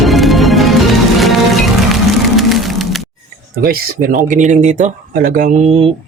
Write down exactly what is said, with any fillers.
So guys, meron akong giniling dito. Halagang